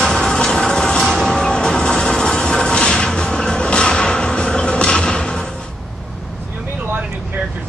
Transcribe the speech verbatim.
So you'll meet a lot of new characters